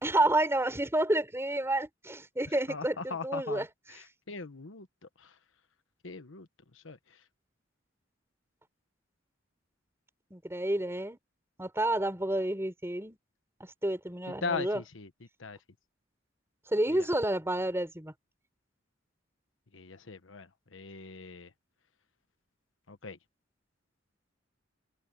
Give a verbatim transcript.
Ay, no, si no lo escribí mal. Cuestión tuya. Qué bruto. Qué bruto soy. Increíble, ¿eh? No estaba tampoco difícil. Así te voy a terminar. Estaba difícil, estaba difícil. Se le dice solo la palabra encima. Eh, ya sé, pero bueno. Eh... Ok.